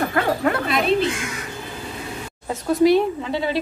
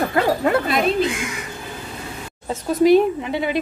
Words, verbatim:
Excuse me, Monday ready?